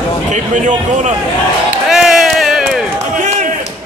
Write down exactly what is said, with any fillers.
Keep him in your corner.